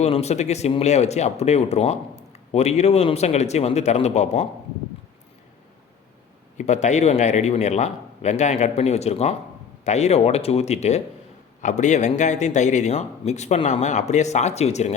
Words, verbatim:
இருபது நிமிஷத்துக்கு சிம்லேயே வச்சு அப்படியே விட்டுருவோம். ஒரு இருபது நிமிஷம் கழித்து வந்து திறந்து பார்ப்போம். இப்போ தயிர் வெங்காயம் ரெடி பண்ணிடலாம். வெங்காயம் கட் பண்ணி வச்சுருக்கோம். தயிரை உடச்சி ஊற்றிட்டு அப்படியே வெங்காயத்தையும் தயிரையும் மிக்ஸ் பண்ணாமல் அப்படியே சாய்ச்சி வச்சுருங்க.